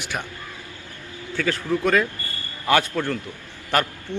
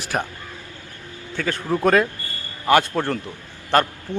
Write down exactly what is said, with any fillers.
প্রতিষ্ঠা থেকে শুরু করে আজ পর্যন্ত তার